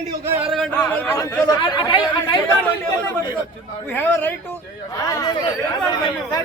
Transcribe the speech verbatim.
We have a right to.